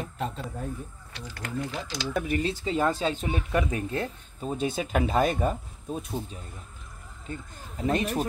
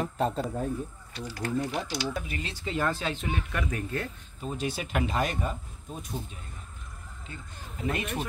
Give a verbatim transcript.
ताकत लगाएंगे तो वो घूमेगा, तो वो जब रिलीज के यहाँ से आइसोलेट कर देंगे तो वो जैसे ठंडाएगा तो वो छूट जाएगा, ठीक। नहीं छूट